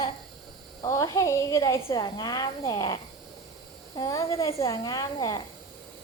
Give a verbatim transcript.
โอ้ยก็ได้เสืองามแท้เออก็ได้เสืองามแท้